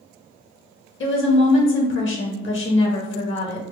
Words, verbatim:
It was a moment's impression, but she never forgot it.